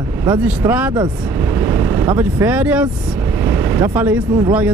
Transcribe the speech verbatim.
das estradas. Tava de férias. Já falei isso num vlog